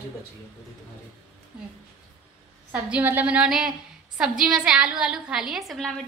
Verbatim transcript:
बची है पूरी तुम्हारी सब्जी। मतलब इन्होंने सब्जी में से आलू आलू खा लिए, शिमला मिर्च